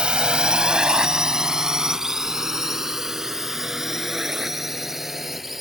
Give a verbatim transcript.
(no speech)